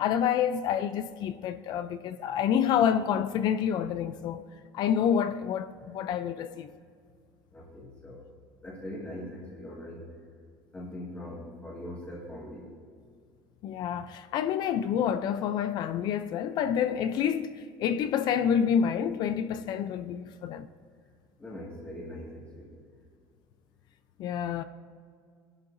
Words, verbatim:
Otherwise, I'll just keep it uh, because anyhow I'm confidently ordering, so I know what what what I will receive. Okay, so that's very nice actually ordering something from for yourself only. Yeah, I mean, I do order for my family as well, but then at least eighty percent will be mine, twenty percent will be for them. No, no, it's very nice actually. Yeah.